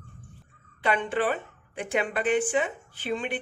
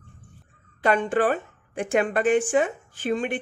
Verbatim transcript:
control the temperature, humidity,